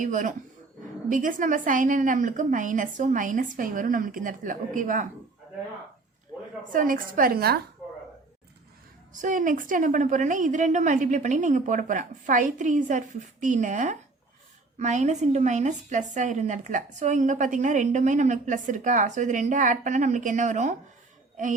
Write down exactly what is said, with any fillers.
வரும். Biggest number sign என்ன நம்மளுக்கு மைனஸ், ஸோ மைனஸ் ஃபைவ் வரும் நம்மளுக்கு இந்த இடத்துல. ஓகேவா? ஸோ நெக்ஸ்ட் பாருங்க. ஸோ நெக்ஸ்ட் என்ன பண்ண போகிறேன்னா இது ரெண்டும் மல்டிப்ளை பண்ணி நீங்கள் போட போகிறேன். Five threes are fifteen minus into minus ப்ளஸ்ஸாக இருந்த இடத்துல. ஸோ இங்கே பார்த்தீங்கன்னா ரெண்டுமே நம்மளுக்கு ப்ளஸ் இருக்கா. ஸோ இது ரெண்டும் ஆட் பண்ணால் நம்மளுக்கு என்ன வரும்?